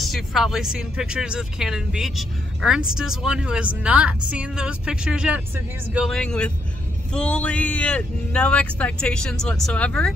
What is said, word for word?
You've probably seen pictures of Cannon Beach. Ernst is one who has not seen those pictures yet, so he's going with fully no expectations whatsoever.